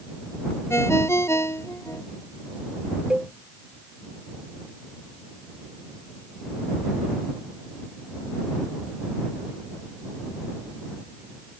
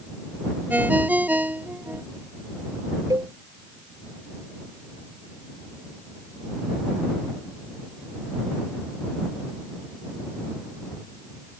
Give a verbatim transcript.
(no speech)